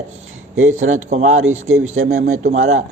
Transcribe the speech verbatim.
हे सनत कुमार, इसके विषय में मैं तुम्हारा